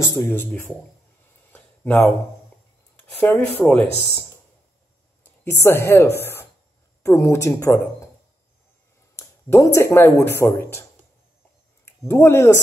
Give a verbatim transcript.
used to use before. Now, Fairy Flawless, it's a health promoting product. Don't take my word for it. Do a little